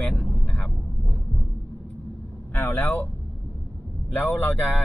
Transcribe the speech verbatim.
เมนต์นะครับอ้าวแล้วแล้วเราจะ